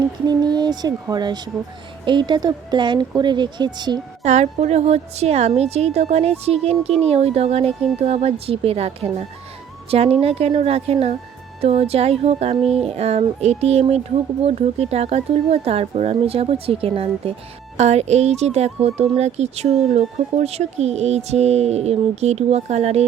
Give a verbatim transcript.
কিনে নিয়ে এসে ঘর আসবো, এইটা তো প্ল্যান করে রেখেছি। তারপরে হচ্ছে আমি যেই দোকানে চিকেন কিনি ওই দোকানে কিন্তু আবার জিপে রাখে না, জানি না কেন রাখে না। তো যাই হোক, আমি এটিএমে ঢুকবো, ঢুকে টাকা তুলবো, তারপর আমি যাব চিকেন আনতে। আর এই যে দেখো, তোমরা কিছু লক্ষ্য করছো কি, এই যে গেরুয়া কালারের